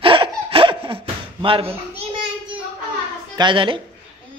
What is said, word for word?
मार बर काय झाले